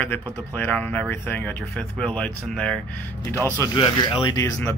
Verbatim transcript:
They put the plate on and everything. You got your fifth wheel lights in there. You also do have your L E Ds in the